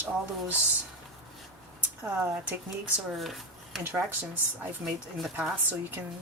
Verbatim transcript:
all those uh, techniques or interactions I've made in the past, so you can